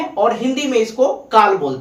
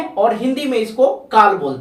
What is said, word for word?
और हिंदी में इसको काल बोलते हैं।